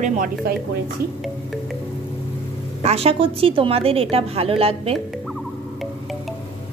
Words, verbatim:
করে মডিফাই করেছি। আশা করছি তোমাদের এটা ভালো লাগবে।